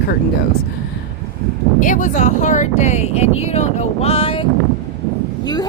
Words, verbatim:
curtain goes. It was a hard day, and you don't know why. You